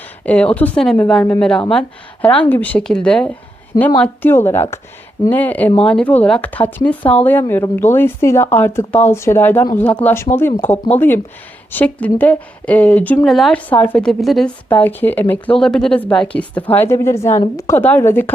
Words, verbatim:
otuz senemi vermeme rağmen herhangi bir şekilde ne maddi olarak ne manevi olarak tatmin sağlayamıyorum. Dolayısıyla artık bazı şeylerden uzaklaşmalıyım, kopmalıyım şeklinde cümleler sarf edebiliriz. Belki emekli olabiliriz, belki istifa edebiliriz. Yani bu kadar radikal